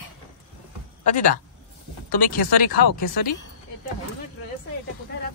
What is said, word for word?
দিদা তুমি খেসরি খাও? খেসরি